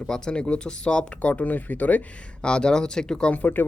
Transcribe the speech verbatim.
পাচ্ছেন। এগুলো হচ্ছে সফট কটনের ভিতরে, যারা হচ্ছে একটু কমফোর্টেবল